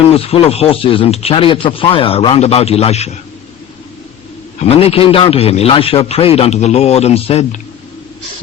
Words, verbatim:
was full of horses and chariots of fire round about Elisha. And when they came down to him, Elisha prayed unto the Lord and said,